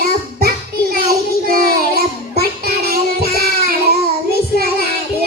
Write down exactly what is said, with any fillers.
डब्बा